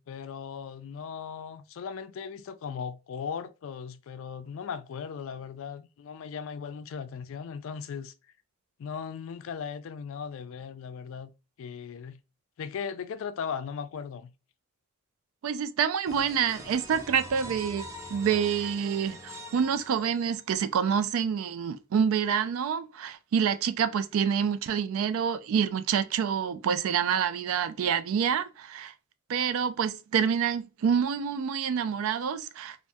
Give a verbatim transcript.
pero no, solamente he visto como cortos, pero no me acuerdo, la verdad, no me llama igual mucho la atención, entonces no, nunca la he terminado de ver, la verdad. Que, ¿de qué, de qué trataba? No me acuerdo. Pues está muy buena. Esta trata de, de unos jóvenes que se conocen en un verano y la chica pues tiene mucho dinero y el muchacho pues se gana la vida día a día, pero pues terminan muy, muy, muy enamorados